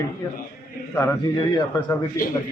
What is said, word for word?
sir ਅਸੀਂ ਜਿਹੜੀ F S L ਦੀ team ਲੱਗੀ